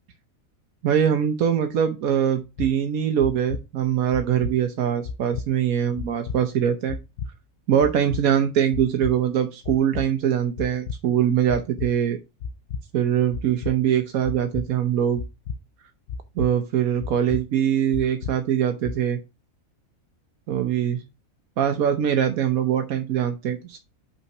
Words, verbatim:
भाई हम तो मतलब अ, तीन ही लोग हैं। हमारा घर भी ऐसा आस पास में ही है, हम आस पास ही रहते हैं। बहुत टाइम से जानते हैं एक दूसरे को, मतलब स्कूल टाइम से जानते हैं, स्कूल में जाते थे। फिर ट्यूशन भी एक साथ जाते थे हम लोग। अ, फिर कॉलेज भी एक साथ ही जाते थे। तो अभी पास पास में ही रहते हैं हम लोग, बहुत टाइम से जानते हैं एक दूसरे।